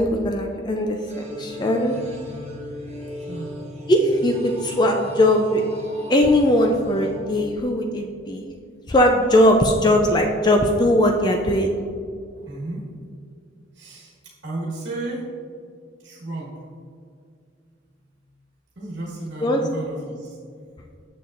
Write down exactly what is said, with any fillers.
we're gonna end this section. If you could swap jobs with anyone for a day, who would it be? Swap jobs, jobs like jobs, do what they are doing. Hmm. I would say Trump. Let's just sit down You and want leave all of his